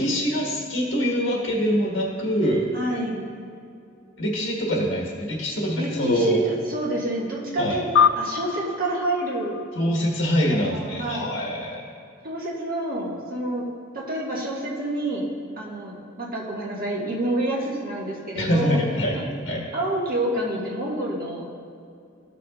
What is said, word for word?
歴史が好きというわけでもなく、はい、歴史とかじゃないですね。歴史とかじゃなくて、そのそうですね。どっちかっていうと、はい、あ、小説から入る。小説入るなんですね。はい。小説のその例えば小説にあのまたごめんなさい、井上靖なんですけれど、はいはい。青き狼ってモンゴルの